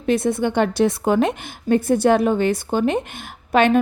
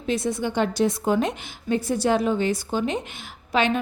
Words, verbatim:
పీసెస్గా కట్ చేసుకొని మిక్సీ జార్లో వేసుకొని పైన